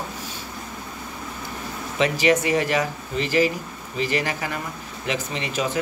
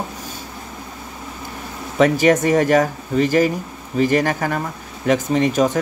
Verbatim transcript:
પંચ્યાસી હજાર વિજયની વિજયના ખાનામાં, લક્ષ્મીની ચોસઠ